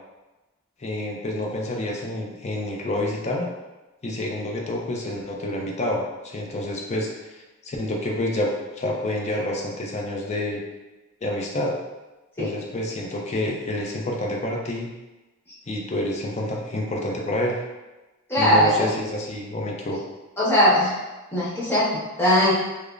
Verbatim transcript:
eh, pues no pensarías en, en irlo a visitar. Y segundo que todo, pues él no te lo ha invitado, ¿sí? Entonces, pues siento que pues ya, ya pueden llevar bastantes años de, de amistad. Entonces, Sí, pues siento que él es importante para ti y tú eres importa- importante para él. No sé claro. si es así o me equivoco. O sea, no es que sea tan